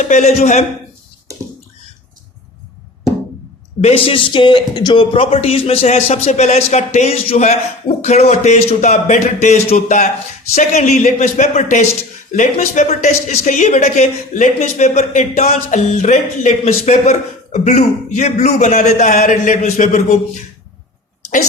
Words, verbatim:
पहले जो है बेसिस के जो प्रॉपर्टीज में से है, सबसे पहले इसका टेस्ट जो है वो कड़वा टेस्ट होता है, बेटर टेस्ट होता है। Secondly litmus paper test, litmus paper test इसका ये बेटा कि litmus paper it turns red litmus paper blue, ये ब्लू बना देता है रेड लिटमस पेपर को।